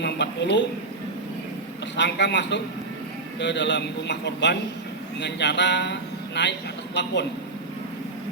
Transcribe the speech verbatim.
empat puluh tersangka masuk ke dalam rumah korban dengan cara naik ke atas plafon.